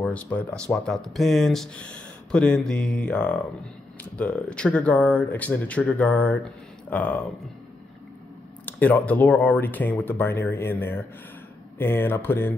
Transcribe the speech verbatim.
But I swapped out the pins, put in the um, the trigger guard, extended trigger guard. Um, it the lure already came with the binary in there, and I put in